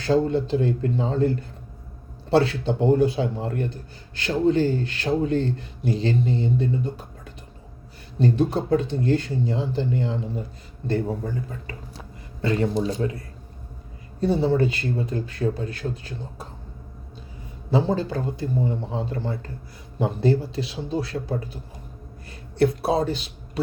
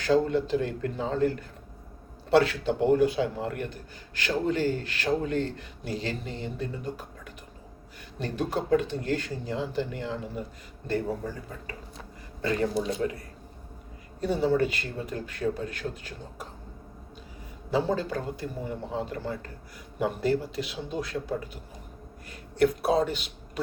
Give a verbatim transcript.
ശൗലത്തിലെ പിന്നാളിൽ പരിശുദ്ധ പൗലോസായി മാറിയത്, ശൗലേ ശൗലേ നീ എന്നെ എന്തിനു ദുഃഖപ്പെടുത്തുന്നു? നീ ദുഃഖപ്പെടുത്തും യേശു ഞാൻ തന്നെയാണെന്ന് ദൈവം വെളിപ്പെട്ടു. പ്രിയമുള്ളവരെ, ഇന്ന് നമ്മുടെ ജീവിതത്തിൽ വിഷയം പരിശോധിച്ച് നോക്കാം. നമ്മുടെ പ്രവൃത്തി മൂലം മാത്രമായിട്ട് നാം ദൈവത്തെ സന്തോഷപ്പെടുത്തുന്നു. If God is